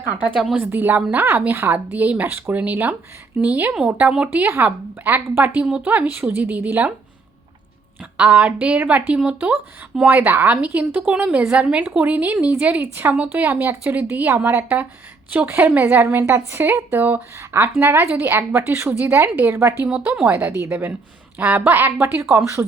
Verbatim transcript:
কাঁটা চামচ দিলাম না, আমি হাত দিয়েই ম্যাশ করে নিলাম। নিয়ে মোটামুটি হাফ এক বাটি মতো আমি সুজি দিয়ে দিলাম আর দেড় বাটি মতো ময়দা। আমি কিন্তু কোনো মেজারমেন্ট করিনি, নিজের ইচ্ছা মতোই আমি অ্যাকচুয়ালি দিই, আমার একটা চোখের মেজারমেন্ট আছে। তো আপনারা যদি এক বাটি সুজি দেন দেড় বাটি মতো ময়দা দিয়ে দেবেন বা এক বাটির কম সুজি